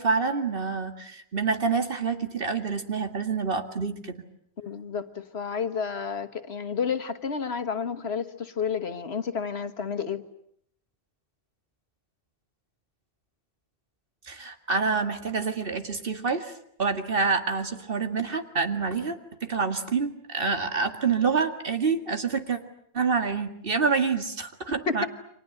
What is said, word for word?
فعلًا آه، بنتناسى حاجات كتير أوي درسناها، فلازم نبقى up to date كده. بالضبط، فعايزة ك يعني دول الحاجتين اللي أنا عايزة أعملهم خلال الست شهور اللي جايين، أنتِ كمان عايزة تعملي إيه؟ أنا محتاجة أذاكر إتش إس كي خمسة وبعد كده أشوف حوار المنحة أقدم عليها، أتكل على الصين، آآ أتقن اللغة، آجي أشوف الكلام على إيه، يا إما ما أجيش.